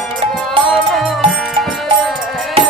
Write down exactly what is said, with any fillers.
(no speech)